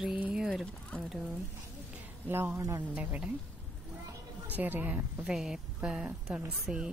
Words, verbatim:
ചെറിയൊരു ഒരു ലോണുണ്ട് ഇവിടെ. ചെറിയ വേപ്പ്, തുളസി